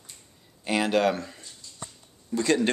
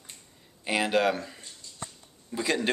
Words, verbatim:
And um, we couldn't do